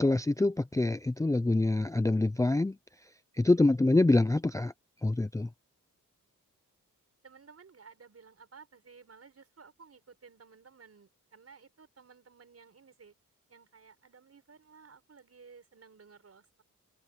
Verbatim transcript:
kelas itu pakai itu lagunya Adam Levine, itu teman-temannya bilang apa, Kak, waktu itu? Temen-temen nggak ada bilang apa-apa sih, malah justru aku ngikutin temen-temen, karena itu temen-temen yang ini sih, yang kayak Adam Levine lah, aku lagi senang denger Lost.